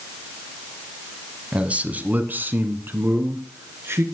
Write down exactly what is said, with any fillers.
As his lips seemed to move, she